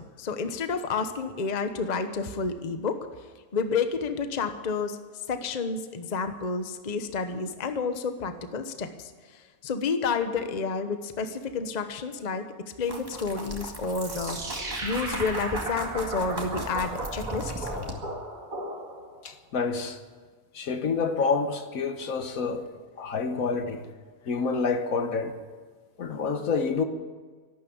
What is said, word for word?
So instead of asking A I to write a full ebook, we break it into chapters, sections, examples, case studies, and also practical steps. So we guide the A I with specific instructions like explain with stories or uh, use real life examples or maybe add checklists. Nice. Shaping the prompts gives us uh, high quality, human like content. But once the ebook